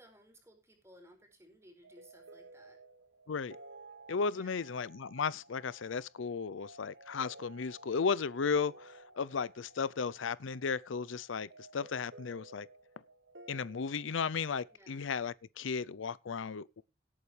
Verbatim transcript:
the homeschooled people an opportunity to do stuff like that. Right. It was amazing, like, my my s like I said, that school was like High School Musical. It wasn't real of, like, the stuff that was happening there, 'cause it was just, like, the stuff that happened there was, like, in a movie, you know what I mean? Like, you Yeah. had, like, a kid walk around w